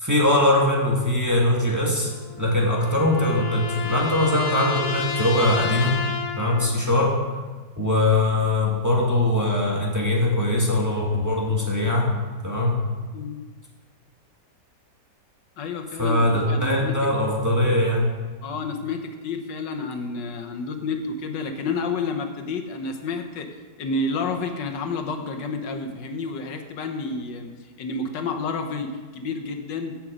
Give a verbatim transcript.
في اه لارافيل وفي نود جي اس، لكن اكترهم بتاع دوت نت. ما انت مثلا بتتعلم دوت نت لغه قديمه، تمام، سي شارب، وبرضه آه، انتاجيتها كويسه وبرضه سريعه، تمام. ايوه فعلا. فده ده سمعت ده الافضليه يعني. اه انا سمعت كتير فعلا عن عن دوت نت وكده، لكن انا اول لما ابتديت انا سمعت ان لارافيل كانت عامله ضجه جامد قوي، فاهمني، وعرفت بقى ان ان مجتمع لارافيل كبير جدا،